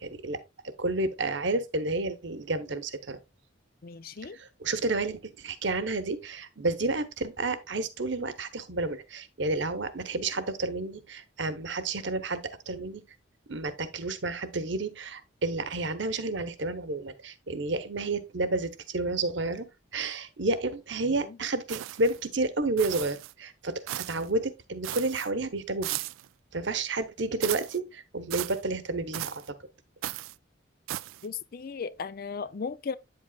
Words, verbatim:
يعني لأ، كُلّه يبقى عارف إن هي الجامدة المسيطرة. ماشي. وشُفت النوعية اللي أنتِ بتحكي عنها دي، بس دي بقى بتبقى عايز طول الوقت حد ياخد باله منها، يعني اللي هو ما تحبيش حد أكتر منّي، آآ ما حدش يهتم بحد أكتر منّي، ما تاكلوش مع حد غيري. لأ، هي عندها مشاكل مع الاهتمام عمومًا، يعني يا إما هي اتنبذت كتير وهي صغيرة، يا إما هي إمم. أخدت اهتمام كتير أوي وهي صغيرة، فت فاتعودت إن كل اللي حواليها بيهتموا بيها، ما ينفعش حد ييجي دلوقتي ويبطّل يهتم بيها أعتقد. بُصّي، أنا ممكن